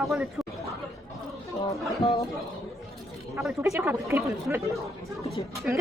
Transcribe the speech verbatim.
학원을 두 어, 어, 학원을 두 개씩 하고 그립은 둘을 그치. 응,